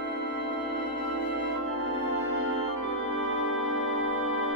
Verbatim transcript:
(no speech)